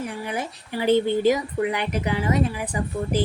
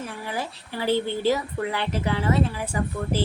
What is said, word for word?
ഞങ്ങൾ ഞങ്ങളുടെ ഈ വീഡിയോ ഫുള്ളായിട്ട് കാണുക, ഞങ്ങളെ സപ്പോർട്ട് ചെയ്യുക.